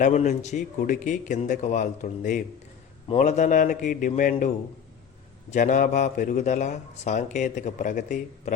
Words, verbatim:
ఎడమ నుంచి కుడికి కిందకి వాళ్తుంది. మూలధనానికి డిమాండు, జనాభా పెరుగుదల, సాంకేతిక ప్రగతి,